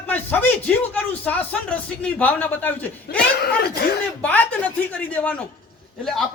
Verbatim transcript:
સવી જીવ કરું શાસન રસિકની ભાવના બતાવી છે. એક પણ જીવને બાદ નથી કરી દેવાનો. એટલે